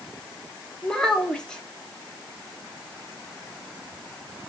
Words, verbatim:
Mouse.